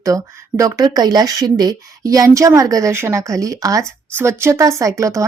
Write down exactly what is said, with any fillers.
doctor Kailas Shinde यांच्या मार्गदर्शनाखाली आज स्वच्छता सायक्लोथॉन